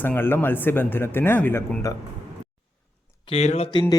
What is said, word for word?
ദിവസങ്ങളിലും മത്സ്യബന്ധനത്തിന് വിലക്കുണ്ട്. കേരളത്തിൻ്റെ